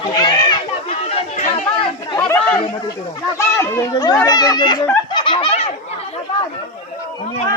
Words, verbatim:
Laban! Laban! Laban! Laban!